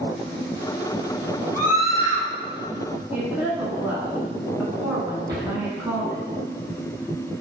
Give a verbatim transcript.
A bit of a bluff, a poor one, if I may call it.